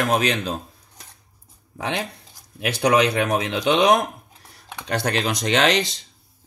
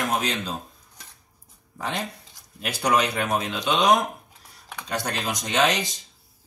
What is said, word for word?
removiendo, ¿vale? Esto lo vais removiendo todo hasta que consigáis